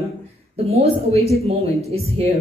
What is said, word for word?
The most awaited moment is here.